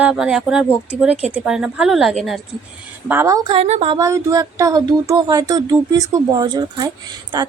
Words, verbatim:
মানে এখন আর ভক্তি করে খেতে পারে না, ভালো লাগে না আর কি। বাবাও খায় না, বাবা ওই দু একটা দুটো হয়তো দু পিস খুব বড় জোর খায়, তার